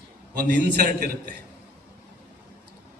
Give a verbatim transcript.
ಒಂದು ಇನ್ಸರ್ಟ್ ಇರುತ್ತೆ,